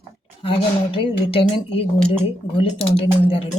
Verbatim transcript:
ಹಾಗೆ ನೋಡ್ರಿ vitamin E ಗೋಲಿ ರೀ ಗೋಲಿ ತೊಗೊಂಡಿನಿ ಒಂದೆರಡು.